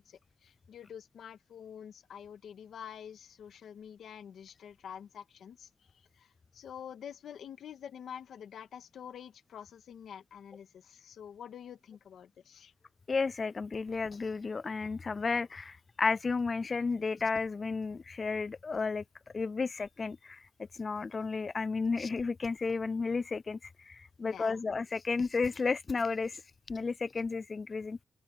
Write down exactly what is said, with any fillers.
would say. Due to smartphones, IoT device, social media and digital transactions, so this will increase the demand for the data storage, processing and analysis. So what do you think about this? Yes, I completely agree with you. And somewhere, as you mentioned, data has been shared uh, like every second. It's not only, I mean, we can say even milliseconds, Yeah. because uh, seconds is less nowadays. Milliseconds is increasing.